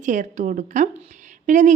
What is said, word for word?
ചേർത്ത് കൊടുക്കാം. പിന്നെ